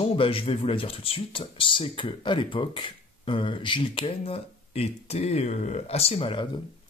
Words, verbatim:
Ben, je vais vous la dire tout de suite, c'est qu'à l'époque, euh, Gilles Kane était euh, assez malade,